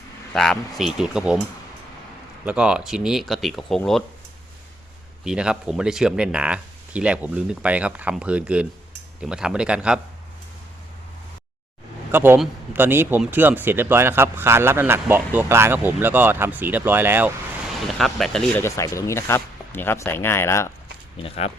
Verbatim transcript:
สาม สี่จุดครับผมแล้วก็ชิ้นนี้ก็ติดกับโครงรถดีนะครับผมไม่ได้เชื่อมแน่นหนาทีแรกผมลืมนึกไปครับทำเพลินเกินเดี๋ยวมาทำมาด้วยกันครับครับผมตอนนี้ผมเชื่อมเสร็จเรียบร้อยนะครับคานรับน้ำหนักเบาะตัวกลางครับผมแล้วก็ทำสีเรียบร้อยแล้วนี่นะครับแบตเตอรี่เราจะใส่ไปตรงนี้นะครับนี่ครับใส่ง่ายแล้วนี่นะครับ